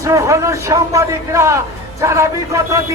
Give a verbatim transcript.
হলো সাংবাদিকরা যারা বিগত